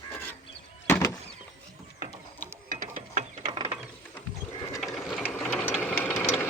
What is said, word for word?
(no speech)